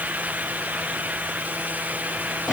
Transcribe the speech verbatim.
(no speech)